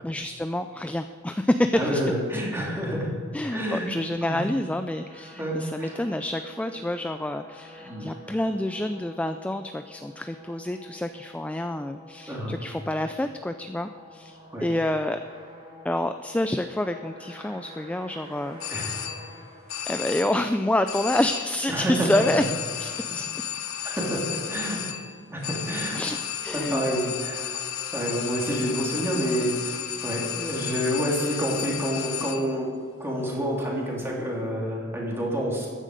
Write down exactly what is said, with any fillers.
Bah, justement, rien. Bon, je généralise, hein, mais mais ça m'étonne à chaque fois, tu vois? Genre, heu, il y a Mmh. plein de jeunes de vingt ans, tu vois? Qui sont très posés, tout ça, qui font rien, heu, tu vois? Qui font pas la fête, quoi, tu vois? Ouais. Et heu, alors, tu sais, à chaque fois avec mon petit frère, on se regarde genre, heu: «Eh bah, dis donc, moi à ton âge, si tu savais!» Ah pareil, pareil, moi aussi j'ai des bons souvenirs, mais ouais, je moi aussi quand on fait quand quand quand on se voit entre amis comme ça, heu, à huit ans, on s